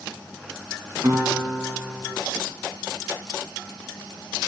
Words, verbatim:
(no speech)